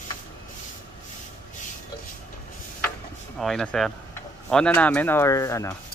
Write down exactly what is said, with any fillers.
Okay na sir. On na namin or ano?